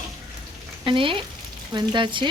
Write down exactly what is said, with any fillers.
อันนี้வெந்தாச்சு.